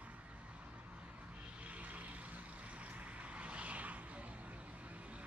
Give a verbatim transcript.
(no speech)